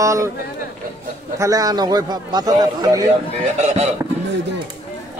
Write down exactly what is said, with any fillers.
थाले आनगय बाथा फानि नै दे